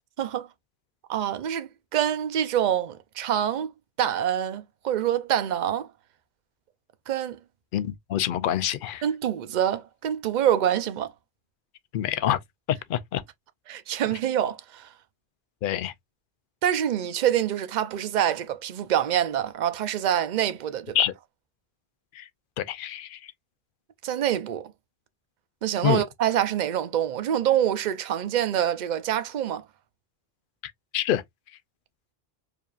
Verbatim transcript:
哦，那是跟这种肠胆或者说胆囊跟嗯，有什么关系？跟肚子跟毒有关系吗？没有。也没有。对，但是你确定就是它不是在这个皮肤表面的，然后它是在内部的，对吧？是，对。在内部。那行，那我就嗯，猜一下是哪种动物？这种动物是常见的这个家畜吗？是。